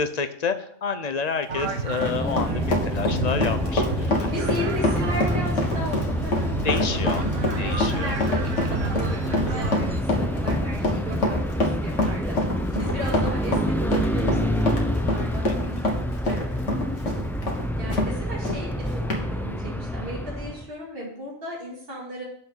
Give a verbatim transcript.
destekte anneler herkes e, o anda bir telaşla yapmış. Biz yeni nesillerden birazcık daha değişiyor. Değişiyor. Yani mesela şey çekmişler. Amerika'da yaşıyorum ve burada insanların